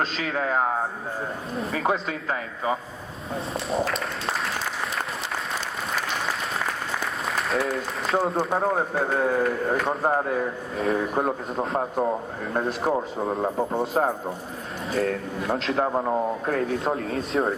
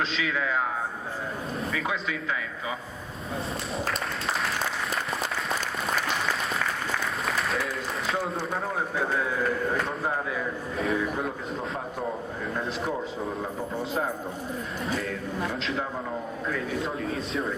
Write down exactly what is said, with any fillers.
uscire a, in questo intento. Eh, solo due parole per eh, ricordare eh, quello che è stato fatto il mese scorso dal popolo sardo. Eh, non ci davano credito all'inizio.